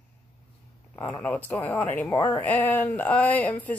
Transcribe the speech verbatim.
I don't know what's going on anymore, and I am physically